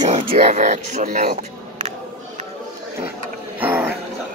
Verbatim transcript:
Do you have extra milk?